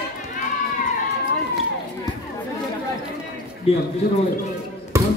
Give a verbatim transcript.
Điểm cho đội